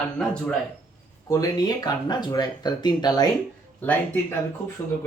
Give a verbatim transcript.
কান্না জোড়ায়, কোলে নিয়ে কান্না জোড়ায়। তাহলে তিনটা লাইন, লাইন তিনটা আমি খুব সুন্দর